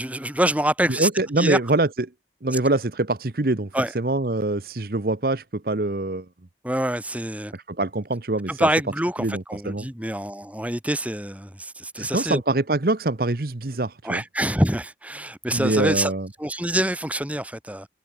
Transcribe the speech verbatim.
Je je là, je me rappelle que OK. c'était Non mais hier. voilà, c'est non mais voilà, c'est très particulier donc Ouais. forcément, heu, si je le vois pas, je peux pas le Ouais, ouais, ouais, c'est enfin, je peux pas le comprendre, tu vois? ça Mais peut c'est assez paraître glauque, en particulier fait, donc quand on le forcément dit, mais en en réalité, c'est, heu, c'était c'était c'est Non, ça assez me paraît pas glauque, ça me paraît juste bizarre, tu Ouais. vois? Mais ça Mais ça avait ça heu son son idée avait fonctionné, en fait, heu